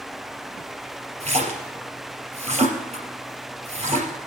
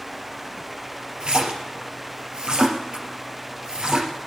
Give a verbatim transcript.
(no speech)